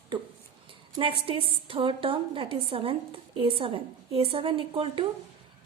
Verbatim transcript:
two. Next is third term, that is seventh, a seven. a seven equal to